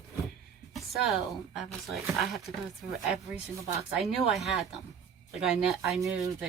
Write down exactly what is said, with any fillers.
So I was like, I have to go through every single box. I knew I had them. Like I, kn I knew that